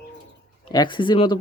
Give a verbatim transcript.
এক সিসির মতো